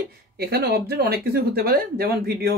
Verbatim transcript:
এখানে অবজেক্ট অনেক কিছু হতে পারে, যেমন ভিডিও,